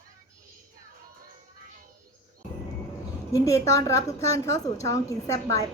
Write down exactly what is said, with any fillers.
ยินดีต้อนรับทุกท่านเข้าสู่ช่องกินแซ่บบาย